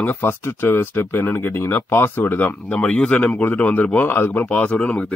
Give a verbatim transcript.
First step என்னன்னு கேட்டீங்கன்னா password தான். நம்ம யூசர் நேம் கொடுத்துட்டு வந்திருப்போம், அதுக்கப்புறம் பாஸ்வேர்டு நமக்கு